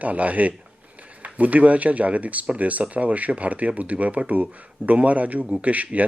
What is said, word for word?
करण्यात आला आहे. बुद्धिबळाच्या जागतिक स्पर्धेत सतरा वर्षीय भारतीय बुद्धिबळपटू डोम्माराजू गुकेश यांनी